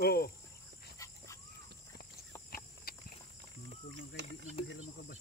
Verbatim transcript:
Oo. Kung mga kaibigan naman sila makabas